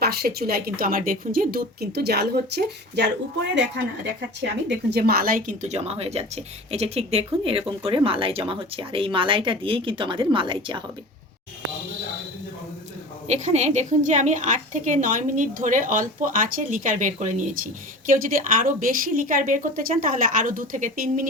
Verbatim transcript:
পাশের চুলায় কিন্তু আমার দেখুন যে দুধ কিন্তু জাল হচ্ছে, যার উপরে দেখা দেখাচ্ছি আমি, দেখুন যে মালাই কিন্তু জমা হয়ে যাচ্ছে। এই যে ঠিক দেখুন এরকম করে মালাই জমা হচ্ছে, আর এই মালাইটা দিয়েই কিন্তু আমাদের মালাই চা হবে। এখানে দেখুন যে আমি আট থেকে নয় মিনিট ধরে অল্প আঁচে লিকার বের করে নিয়েছি। কেউ যদি আরও বেশি লিকার বের করতে চান তাহলে আরও দু থেকে তিন মিনিট